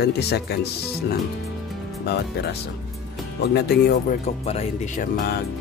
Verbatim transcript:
twenty seconds lang bawat piraso. Huwag nating i-overcook para hindi siya mag